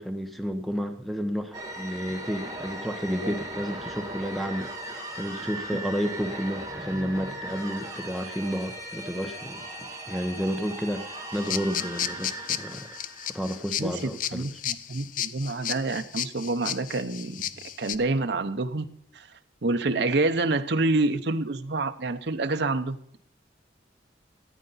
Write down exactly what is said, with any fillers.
خميس يوم الجمعة لازم نروح نتيجي، لازم تروح لجدتك، لازم تشوف ولاد عمك، لازم تشوف قرايبكم كلهم عشان لما تتقابلوا تبقوا عارفين بعض، متبقاش يعني زي ما تقول كده ناس غرب ولا ناس ما تعرفوش بعض ماشي. أو كده. الخميس الخميس والجمعة ده، يعني الخميس والجمعة ده كان كان دايما عندهم. واللي في الأجازة أنا طول ال- طول الأسبوع، يعني طول الأجازة عندهم.